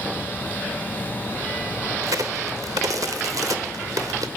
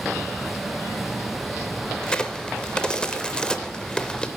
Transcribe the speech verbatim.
(no speech)